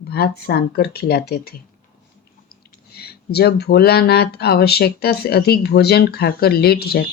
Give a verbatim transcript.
भात सानकर खिलाते थे। जब भोलानाथ आवश्यकता से अधिक भोजन खाकर लेट जाते